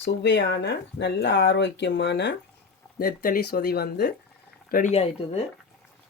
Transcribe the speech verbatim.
சுவையான நல்ல ஆரோக்கியமான நெத்தலி சொதி வந்து ரெடி ஆகிட்டுது.